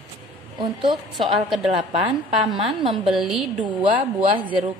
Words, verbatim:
Untuk soal kedelapan, paman membeli dua buah jeruk